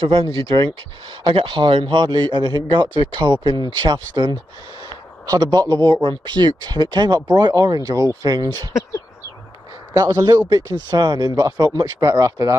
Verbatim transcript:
of energy drink. I get home, hardly eat anything, go up to the Co-op in Chafston, had a bottle of water and puked, and it came up bright orange of all things. That was a little bit concerning, but I felt much better after that.